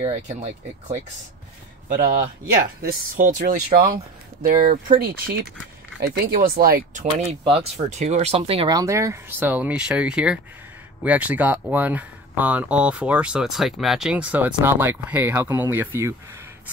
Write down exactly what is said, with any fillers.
Here I can, like, it clicks. But uh, yeah, this holds really strong. They're pretty cheap. I think it was like twenty bucks for two or something around there. So let me show you here. We actually got one on all four, so it's like matching. So it's not like, hey, how come only a few?